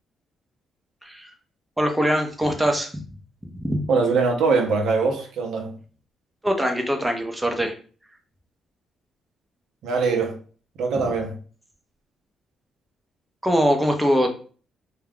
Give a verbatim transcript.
Hola Julián, ¿cómo estás? Hola Juliana, ¿todo bien por acá y vos? ¿Qué onda? Todo tranqui, todo tranqui, por suerte. Me alegro. Por acá también. ¿Cómo, cómo estuvo?